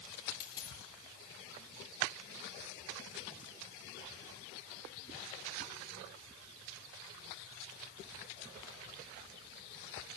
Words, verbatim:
(no speech)